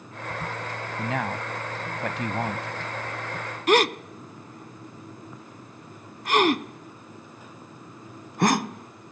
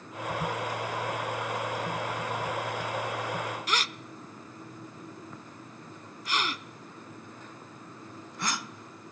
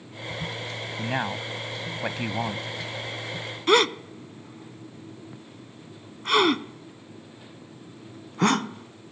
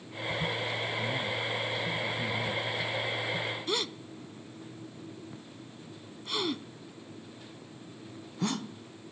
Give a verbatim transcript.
Now, what do you want?